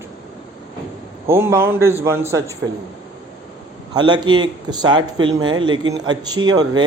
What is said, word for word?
Homebound is one such film. हालांकि एक sad film है, लेकिन अच्छी और रेयर